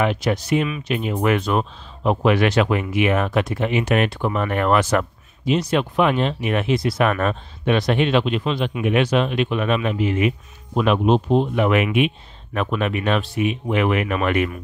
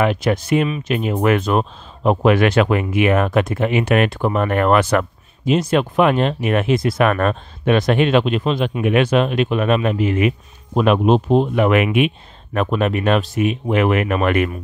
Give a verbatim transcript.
cha simu chenye uwezo wa kuwezesha kuingia katika internet kwa maana ya WhatsApp. Jinsi ya kufanya ni rahisi sana. Darasa hili la kujifunza Kiingereza liko la namna mbili. Kuna grupu la wengi na kuna binafsi wewe na mwalimu.